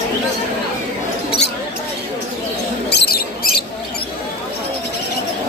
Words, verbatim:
(no speech)